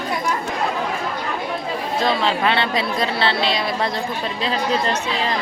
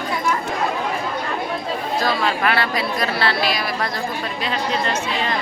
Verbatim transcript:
જો અમારા ભાણાબેન ઘરના ને હવે બાજુ ઉપર બેહાડી દીધા છે.